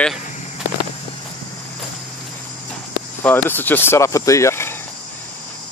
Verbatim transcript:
So this is just set up at the uh,